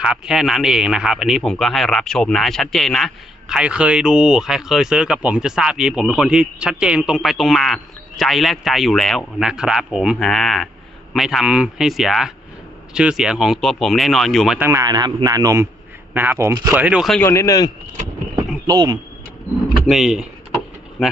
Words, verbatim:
ครับแค่นั้นเองนะครับอันนี้ผมก็ให้รับชมนะชัดเจนนะใครเคยดูใครเคยซื้อกับผมจะทราบดีผมเป็นคนที่ชัดเจนตรงไปตรงมาใจแลกใจอยู่แล้วนะครับผมอ่าไม่ทำให้เสียชื่อเสียงของตัวผมแน่นอนอยู่มาตั้งนานนะครับนานนมนะครับผมเปิดให้ดูเครื่องยนต์นิดนึงตุ้มนี่